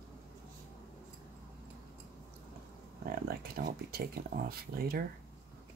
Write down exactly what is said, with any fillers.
Now that can all be taken off later.